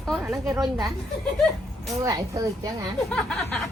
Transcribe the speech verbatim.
Có hả nó cây rinh hả? Nó lại thôi chẳng hả?